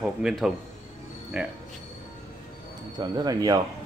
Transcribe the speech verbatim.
hộp nguyên thùng. Nè. Chọn rất là nhiều.